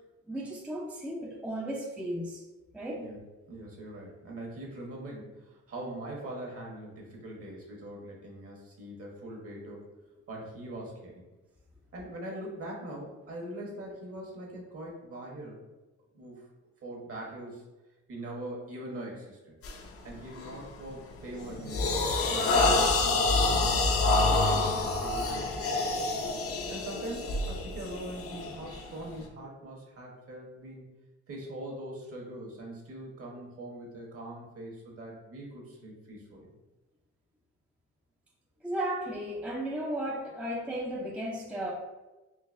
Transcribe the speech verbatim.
We just don't see, but always feels, right? Yeah, yes, you're right. And I keep remembering how my father handled difficult days without letting us see the full weight of what he was carrying. And when I look back now, I realize that he was like a quiet warrior who f- fought battles we never even know existed. And he did not for fame or glory, but for humanity and civilization. And sometimes I think alone and see how strong his heart must have felt being face all those struggles and still come home with a calm face so that we could sleep peacefully. Exactly. And you know what? I think the biggest uh,